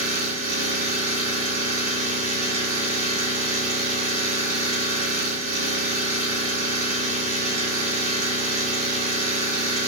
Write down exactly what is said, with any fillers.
(no speech)